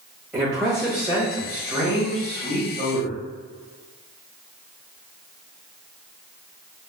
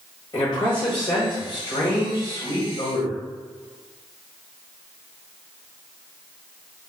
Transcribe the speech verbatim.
An oppressive sense of strange, sweet odor.